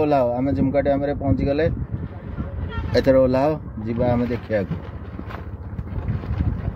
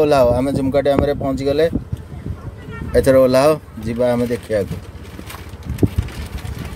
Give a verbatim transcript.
ओह्लाओ आम झुमका डैम पहुँची गले एथर ओह्लाओ जीवा आम देखा